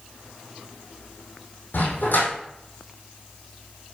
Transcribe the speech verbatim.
(no speech)